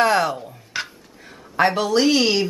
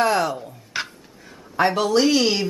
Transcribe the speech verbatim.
So, I believe